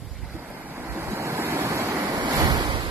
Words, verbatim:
(no speech)